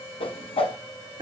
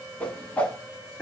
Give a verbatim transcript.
(no speech)